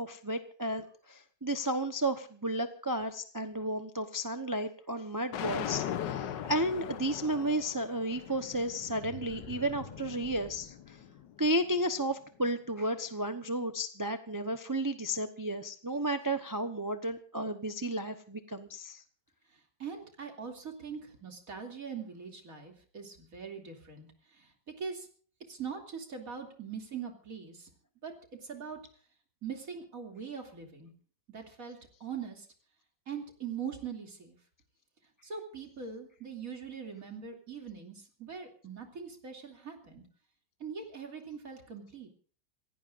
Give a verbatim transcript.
of wet earth, the sounds of bullock carts, and warmth of sunlight on mud walls. And these memories uh, reinforces suddenly even after years, creating a soft pull towards one roots that never fully disappears, no matter how modern or busy life becomes. And I also think nostalgia in village life is very different because it's not just about missing a place, but it's about missing a way of living that felt honest and emotionally safe. So people they usually remember evenings where nothing special happened and yet everything felt complete.